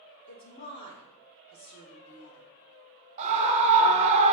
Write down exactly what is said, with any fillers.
It's mine, asserted the other.